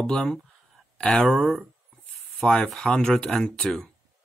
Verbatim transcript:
Problem error five hundred two.